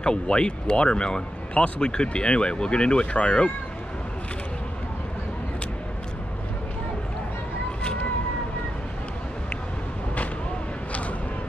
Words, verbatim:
A white watermelon. Possibly could be. Anyway, we'll get into it, try her out.